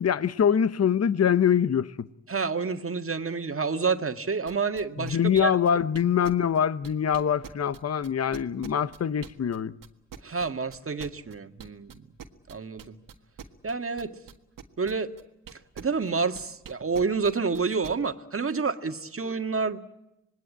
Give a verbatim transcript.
Ya işte oyunun sonunda cehenneme gidiyorsun. Ha, oyunun sonunda cehenneme gidiyor. Ha, o zaten şey ama hani başka dünya bir... var, bilmem ne var, dünya var falan falan, yani Mars'ta geçmiyor oyun. Ha, Mars'ta geçmiyor. Hmm, anladım. Yani evet. Böyle e tabii Mars, ya o oyunun zaten olayı o ama hani acaba eski oyunlar